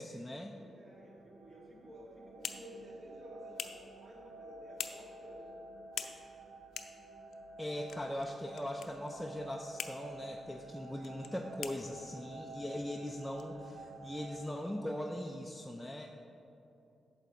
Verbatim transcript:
né? É, cara, eu acho que, eu acho que a nossa geração, né, teve que engolir muita coisa, assim, e aí eles não, e eles não engolem isso, né?